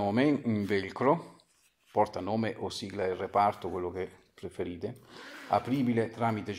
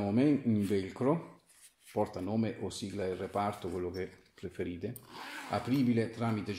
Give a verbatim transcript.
Nome in velcro, porta nome o sigla del reparto, quello che preferite, apribile tramite